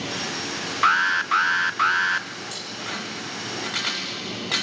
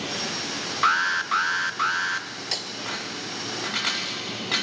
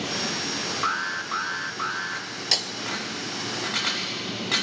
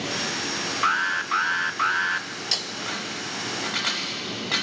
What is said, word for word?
(no speech)